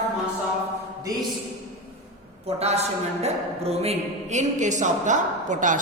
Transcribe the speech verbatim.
mass of these potassium and bromine in case of the potassium.